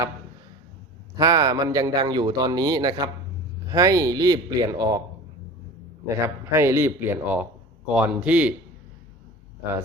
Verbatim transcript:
ครับถ้ามันยังดังอยู่ตอนนี้นะครับให้รีบเปลี่ยนออกนะครับให้รีบเปลี่ยนออกก่อนที่